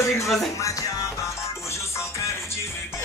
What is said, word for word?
consigo fazer.